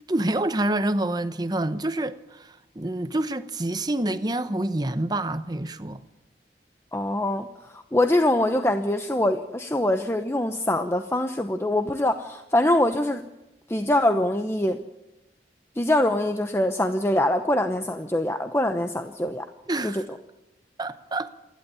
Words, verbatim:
没有查出任何问题，可能就是，嗯，就是急性的咽喉炎吧，可以说。哦，我这种我就感觉是我是我是用嗓的方式不对，我不知道，反正我就是比较容易，比较容易就是嗓子就哑了，过两天嗓子就哑了，过两天嗓子就哑，就这种。